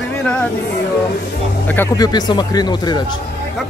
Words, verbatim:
A kako bi opisao Makrinu u tri reči?